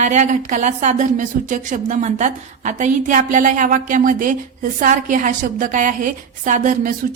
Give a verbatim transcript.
या घटकाला साधर्म्य सूचक शब्द म्हणतात. आता इथे आपल्याला ह्या वाक्यामध्ये सारखे हा शब्द काय आहे, साधर्म्य सूचक